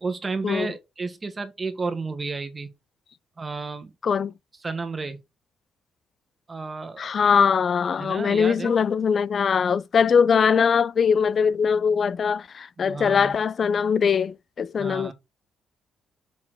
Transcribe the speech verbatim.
उस टाइम पे हम्म। इसके साथ एक और मूवी आई थी, आ, कौन? सनम रे। आ, है हाँ, ना, मैंने भी याद है? सुना था, सुना था उसका जो गाना भी, मतलब इतना वो हुआ था, अ, चला हाँ था, सनम रे, सनम। हाँ।